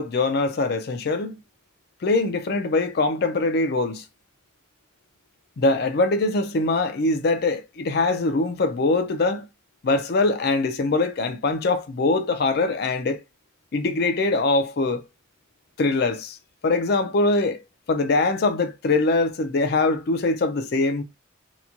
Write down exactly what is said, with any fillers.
Genres are essential, playing different by contemporary roles. The advantages of cinema is that uh, it has room for both the visual and symbolic and punch of both horror and integrated of uh, thrillers. For example, uh, for the dance of the thrillers, they have two sides of the same.